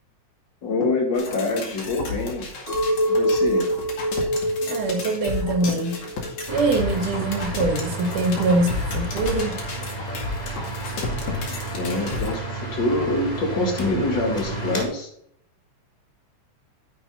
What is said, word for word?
Oi, boa tarde, vou bem. E você? Ah, eu tô bem também. E aí, me diz uma coisa, você tem planos pro futuro? Tenho planos para o futuro, eu estou construindo já meus planos.